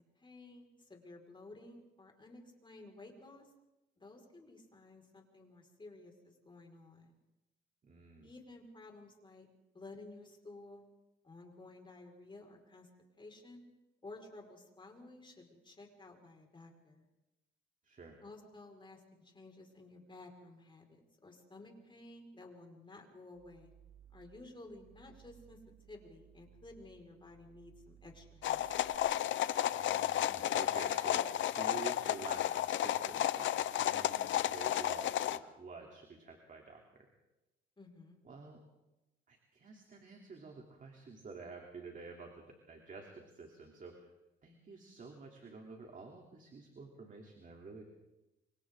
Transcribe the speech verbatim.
pain, severe bloating, or unexplained weight loss, those can be signs something more serious is going on. Mm, Even problems like blood in your stool, ongoing diarrhea or constipation, or trouble swallowing should be checked out by a doctor. sure. Also, lasting changes in your bathroom habits or stomach pain that will not go away are usually not just sensitivity and could mean your body needs some extra help. Oh, okay. So serious or lasting symptoms like pain, bloating, or blood should be checked by a doctor. Mhm. Well, I guess that answers all the questions that I have for you today about the di- digestive system. So thank you so much for going over all of this useful information. I really